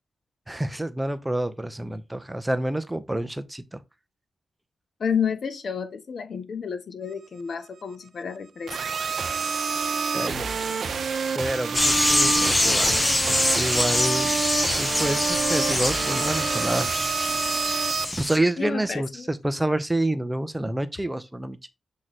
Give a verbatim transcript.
No lo he probado, pero se me antoja. O sea, al menos como para un shotcito. Pues no es de shot, ese la gente se lo sirve de que en vaso como si fuera refresco. Pero pues igual, después este, digo, con una michelada. Pues hoy es Sí, me viernes y parece. gustas después a ver si nos vemos en la noche y vamos por una micha.